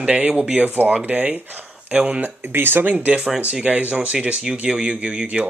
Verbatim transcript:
Today will be a vlog day. It will be something different so you guys don't see just Yu-Gi-Oh, Yu-Gi-Oh, Yu-Gi-Oh